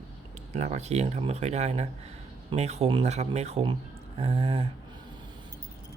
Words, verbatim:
รากผักชียังทำไม่ค่อยได้นะไม่คมนะครับไม่คมอ่า